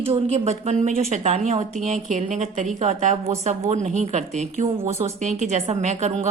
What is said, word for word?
जो उनके बचपन में जो शैतानियां होती हैं, खेलने का तरीका होता है, वो सब वो नहीं करते हैं। क्यों? वो सोचते हैं कि जैसा मैं करूंगा